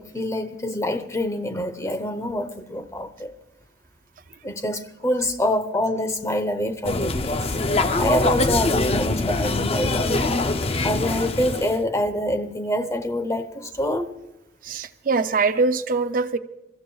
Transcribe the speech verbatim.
feel like it is life draining energy. I don't know what to do about it. It just pulls off all the smile away from your face. I have also had this moment, but I think I love it. Are there anything else, either anything else that you would like to store? Yes, I do store the